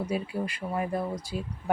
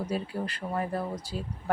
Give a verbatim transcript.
ওদেরকেও সময় দেওয়া উচিত।